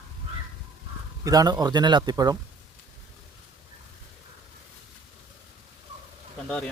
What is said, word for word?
ഇതാണ് ഒറിജിനൽ അത്തിപ്പഴം. കണ്ടാ അറിയാം.